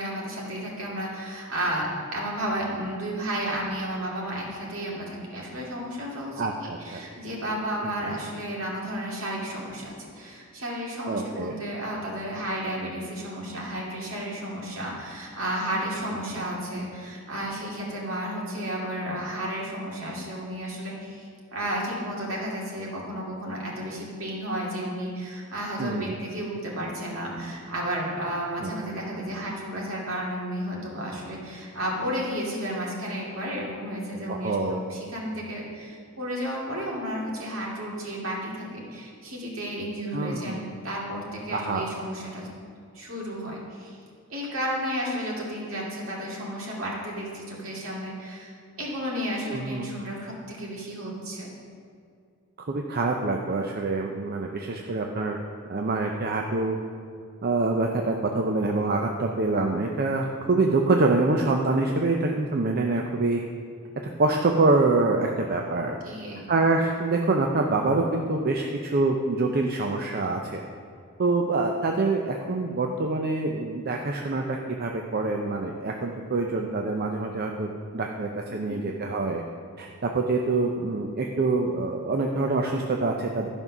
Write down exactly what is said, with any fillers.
আমাদের সাথেই থাকে। আমরা আ আমার বাবা দুই ভাই, আমি, আমার বাবা-মা একসাথেই আমরা থাকি। আসলে সমস্যাটা হচ্ছে কি? আচ্ছা, আচ্ছা। যে বাবা আমার আসলে নানা ধরনের শারীরিক সমস্যা আছে। শারীরিক সমস্যা ওকে। বলতে আ তাদের হাই ডায়াবেটিস এর সমস্যা, হাই প্রেশার এর সমস্যা, আ হার্টের সমস্যা আছে। আ সেই সাথে মার হচ্ছে আবার আ হাড়ের সমস্যা আছে। উনি আসলে আ ঠিকমতো দেখা যাচ্ছে যে কখনো, কখনো এত বেশি পেইন হয় যে উনি আ হয়তো হুম, বেড থেকে উঠতে পারছে না। আবার আ মাঝে, হুম। মাঝে দেখা যায় যে হাঁটু ব্যথার কারণে উনি হয়তোবা আসলে আ পড়ে গিয়েছিলেন মাঝখানে একবার। এরকম হয়েছে যে উনি আসলে ওহহো! সেখান থেকে পড়ে যাওয়ার পরে উনার হচ্ছে হাঁটুর যে পাটি থাকে সেটিতে ইনজিউর হুম, হয়েছেন। হুম। তারপর থেকে আসলে আহা! এই সমস্যাটা শুরু হয়। এই কারণে আসলে যত দিন যাচ্ছে তাদের সমস্যা বাড়তে দেখছি চোখের সামনে। এগুলো নিয়ে আসলে হুম। টেনশনটা সবথেকে বেশি হচ্ছে। খুবই খারাপ লাগলো আসলে মানে বিশেষ করে আপনার আ মায়ের যে হাঁটু আ ব্যথাটার কথা বললেন এবং আঘাতটা পেলাম। এটা খুবই দুঃখজনক এবং সন্তান হিসেবে এটা কিন্তু মেনে নেয়া খুবই একটা কষ্টকর একটা ব্যাপার। জি, আর দেখুন আপনার বাবারও কিন্তু বেশ কিছু জটিল সমস্যা আছে। তো আ তাদের এখন বর্তমানে দেখাশোনাটা কিভাবে করেন? মানে এখন তো প্রয়োজন তাদের মাঝে, মাঝে হয়তো ডাক্তারের কাছে নিয়ে হুম। যেতে হয়। তারপর যেহেতু উম একটু অ অনেক ধরনের অসুস্থতা আছে তাদের